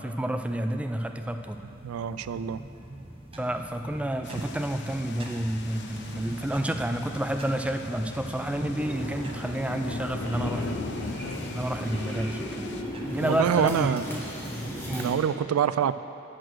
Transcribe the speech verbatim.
في مره في الاعدادي انا خدت فيها بطوله. اه ما شاء الله. ف... فكنا فكنت انا مهتم برضه في الانشطه، يعني كنت بحب انا اشارك في الانشطه بصراحه، لان دي اللي كانت بتخليني عندي شغف ان انا اروح ان انا اروح المدارس. جينا بقى والله هو انا من عمري ما كنت بعرف العب